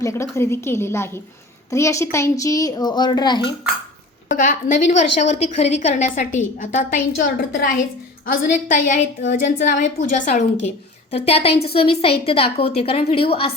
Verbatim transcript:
आपल्याकडं खरेदी केलेलं आहे. तर ही अशी ताईंची ऑर्डर आहे बघा. नवीन वर्षावरती खरेदी करण्यासाठी आता ताईंची ऑर्डर तर आहेच, अजून एक ताई आहेत ज्यांचं नाव आहे पूजा साळुंके. तर त्या ताईंचं सुद्धा मी साहित्य दाखवते, कारण व्हिडिओ